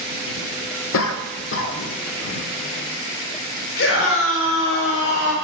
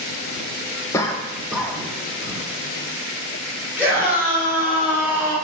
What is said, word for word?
(no speech)